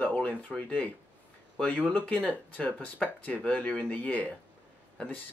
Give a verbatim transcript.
that all in three D. Well, you were looking at uh, perspective earlier in the year, and this is